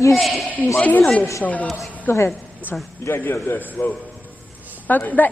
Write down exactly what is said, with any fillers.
You, you stand on their shoulders. Go ahead. Sorry. You gotta get up there slow. Okay, that